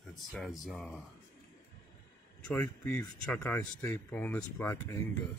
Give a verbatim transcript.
that says uh, choice beef chuck eye steak boneless black Angus.